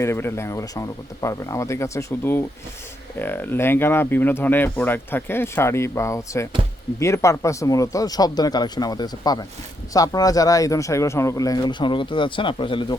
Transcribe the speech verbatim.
রেবেটের লেহেঙ্গাগুলো সংগ্রহ করতে পারবেন। আমাদের কাছে শুধু লেহেঙ্গা না, বিভিন্ন ধরনের প্রোডাক্ট থাকে, শাড়ি বা হচ্ছে বিয়ের পারপাসে মূলত সব ধরনের কালেকশন আমাদের কাছে পাবেন। সো আপনারা যারা এই ধরনের শাড়িগুলো সংগ্রহ লেহেঙ্গাগুলো সংগ্রহ করতে যাচ্ছেন, আপনারা চাইলে